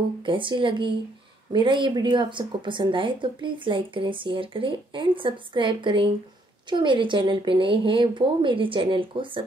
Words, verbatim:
कैसी लगी मेरा ये वीडियो आप सबको पसंद आए तो प्लीज़ लाइक करें, शेयर करें एंड सब्सक्राइब करें। जो मेरे चैनल पे नए हैं वो मेरे चैनल को